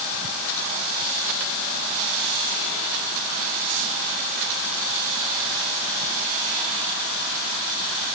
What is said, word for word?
(no speech)